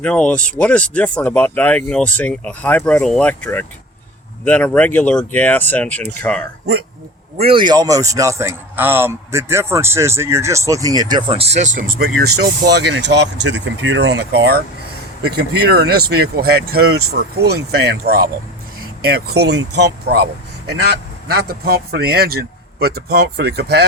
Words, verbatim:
Notice what is different about diagnosing a hybrid electric than a regular gas engine car? Really almost nothing. Um, the difference is that you're just looking at different systems, but you're still plugging and talking to the computer on the car. The computer in this vehicle had codes for a cooling fan problem and a cooling pump problem. And not, not the pump for the engine, but the pump for the capacitor.